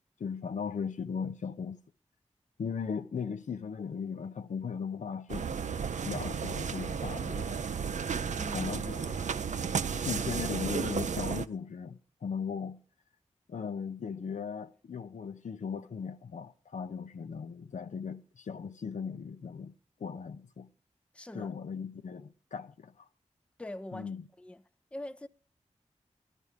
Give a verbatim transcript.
就是反倒是许多小公司，因为那个细分的领域里面，它不会有那么大市场，这样这个大的反倒是一些这种的小的组织，它能够嗯解决用户的需求的痛点的话，它就是能在这个小的细分领域能过得还不错，是的，这是我的一些感觉啊。对，我完全同意，因为这